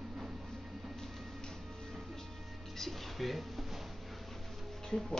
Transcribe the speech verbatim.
Qu'est-ce qu'il fait? Il crie quoi?